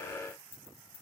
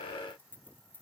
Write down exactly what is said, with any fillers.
(no speech)